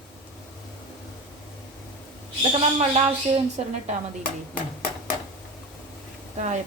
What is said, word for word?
ഇതൊക്കെ നമ്മളുടെ ആവശ്യാനുസരണം ഇട്ടാൽ മതിയില്ലേ. കായം